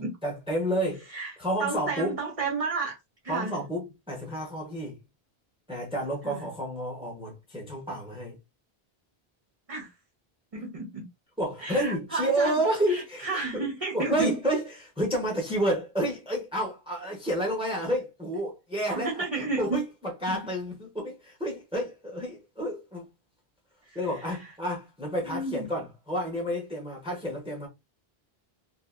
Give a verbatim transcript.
จัดเต็มเลยเข้าห้องสอบปุ๊บต้องเต็มมากห้องสอบปุ๊บแปดสิบห้าข้อพี่แต่อาจารย์ลบกขคงออกหมดเขียนช่องเปล่ามาให้บอกเฮ้ยเชี่ยบอกเฮ้ยเฮ้ยเฮ้ยจะมาแต่คีย์เวิร์ดเฮ้ยเฮ้ยเอาเขียนอะไรลงไปอ่ะเฮ้ยโอ้แย่เลยโอ้ยปากกาตึงเฮ้ยเฮ้ยเฮ้ยเฮ้ยเลยบอกอ่ะอ่ะงั้นไปพาร์ทเขียนก่อนเพราะว่าไอเนี้ยไม่ได้เตรียมมาพาร์ทเขียนแล้วเตรียมมา